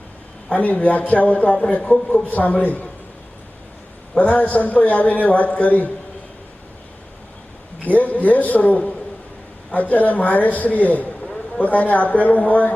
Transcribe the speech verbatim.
આની વ્યાખ્યાઓ તો આપણે ખૂબ ખૂબ સાંભળી. બધા સંતોએ આવીને વાત કરી કે જે સ્વરૂપ અત્યારે મહારેશ્રીએ પોતાને આપેલું હોય